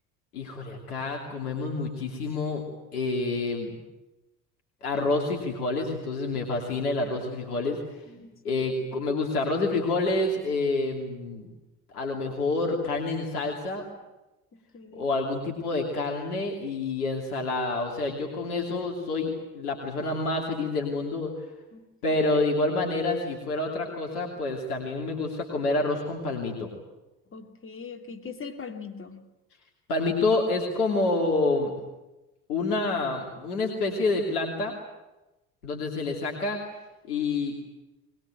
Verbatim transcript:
Híjole, acá comemos muchísimo eh, arroz y frijoles, entonces me fascina el arroz y frijoles. Eh, co- me gusta arroz y frijoles, eh, a lo mejor carne en salsa Ok. o algún tipo de carne y ensalada. O sea, yo con eso soy la persona más feliz del mundo. Pero de igual manera, si fuera otra cosa, pues también me gusta comer arroz con palmito. Ok, ok. ¿Qué es el palmito? Palmito es como una, una especie de planta donde se le saca y